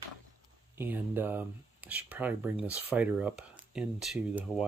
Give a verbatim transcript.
And um, I should probably bring this fighter up into the Hawaii